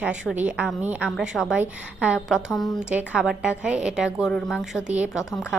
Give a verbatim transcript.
শাশুড়ি আমি আমরা সবাই প্রথম যে খাবারটা খাই এটা গরুর মাংস দিয়ে প্রথম খাবার